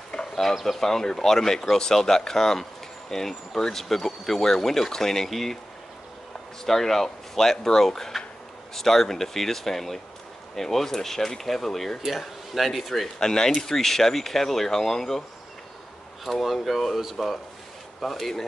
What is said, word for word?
uh, the founder of Automate Grow Sell dot com and Birds Be Beware Window Cleaning. He started out flat broke, starving to feed his family. And what was it, a Chevy Cavalier? Yeah, ninety-three. A ninety-three Chevy Cavalier, how long ago? How long ago? It was about, about eight and a half.